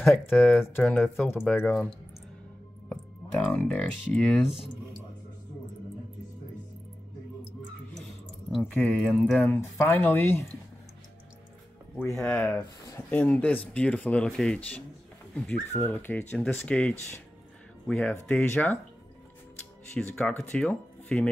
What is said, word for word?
Back to turn the filter back on. But down there she is. Okay, and then finally we have in this beautiful little cage, beautiful little cage, in this cage we have Deja. She's a cockatiel, female.